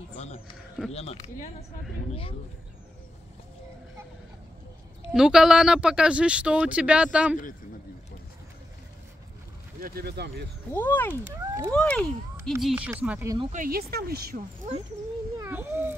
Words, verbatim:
Лена, Лена, смотри. Ну-ка, Лана, покажи, что у тебя там. Я тебе дам, есть. Ой, ой, иди еще смотри. Ну-ка, есть там еще?